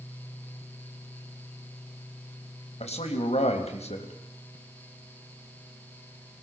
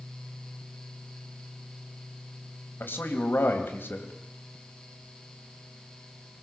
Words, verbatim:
"I saw you arrive," he said.